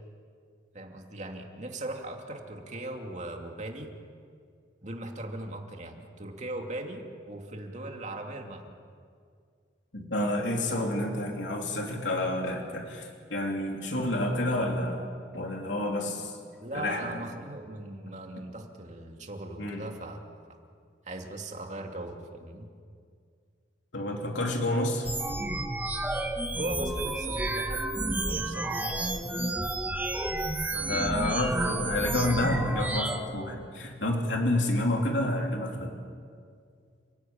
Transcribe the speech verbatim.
فاهم قصدي؟ يعني نفسي اروح اكتر تركيا و- وبالي. دول محتار بينهم اكتر، يعني تركيا وبالي، وفي الدول العربيه المغرب. انت ايه السبب ان انت يعني عاوز تسافر ك... ك... يعني شغل او كده، ولا ولا اللي هو بس لا انا رحلة؟ مخنوق من من ضغط الشغل وكده، مم. ف ف- عايز بس اغير جو، فاهمني؟ طب ما تفكرش جوه مصر؟ جوه مصر نفسي ازور دهب، ونفسي اروح مرسى مطروح. انا اعرف هيعجبك ده، هيعجبك مرسى مطروح. لو انت بتحب الاستجمام او كده هيعجبك ده.